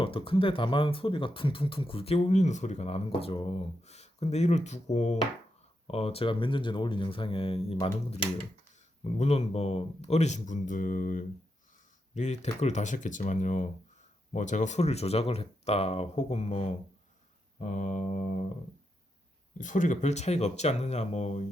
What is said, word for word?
또 근데 다만 소리가 퉁퉁퉁 굵게 울리는 소리가 나는 거죠. 근데 이를 두고 어 제가 몇 년 전에 올린 영상에 이 많은 분들이, 물론 뭐 어리신 분들이 댓글을 다셨겠지만요, 뭐 제가 소리를 조작을 했다, 혹은 뭐 어 소리가 별 차이가 없지 않느냐, 뭐